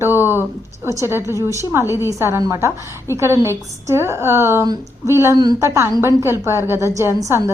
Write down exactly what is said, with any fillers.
వచ్చేటట్లు చూసి మళ్ళీ తీసారనమాట. ఇక్కడ నెక్స్ట్ వీళ్ళంతా ట్యాంక్ బండ్కి వెళ్ళిపోయారు కదా జెంట్స్ అందరు.